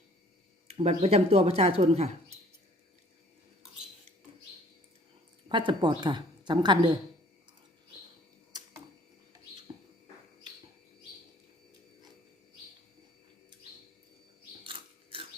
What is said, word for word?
บัตรประจำตัวประชาชนค่ะพาสปอร์ตค่ะสำคัญเลย